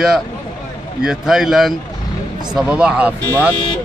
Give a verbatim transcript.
iyo Thailand sababa caafimaad